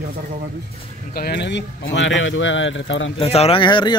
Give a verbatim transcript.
Enggak ya nih, Mama Area itu ada orang. Ada orang hari